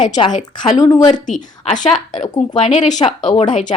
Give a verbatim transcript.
आहेत, खालून वरती अशा कुंकवाने रेषा ओढायच्या